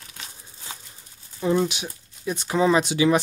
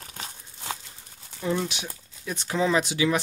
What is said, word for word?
Und jetzt kommen wir mal zu dem, was